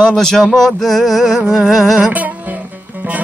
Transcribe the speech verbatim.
Alışamadım